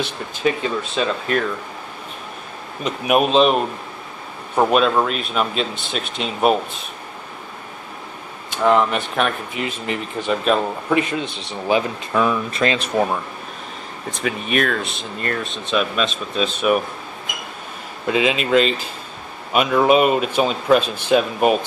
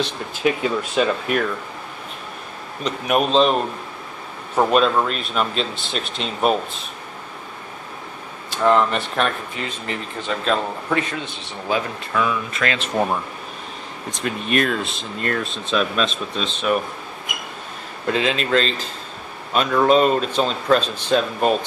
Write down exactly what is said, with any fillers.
This particular setup here, with no load, for whatever reason, I'm getting sixteen volts. Um, that's kind of confusing me because I've got, a, I'm pretty sure this is an eleven turn transformer. It's been years and years since I've messed with this, so, but at any rate, under load, it's only pressing seven volts.